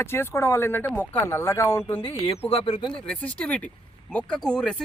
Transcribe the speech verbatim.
చేసుకోవడం వల్ల ఏంటంటే మొక్క నల్లగా ఉంటుంది, ఏపుగా పెరుగుతుంది, రెసిస్టివిటీ మొక్కకు రెసిస్ట్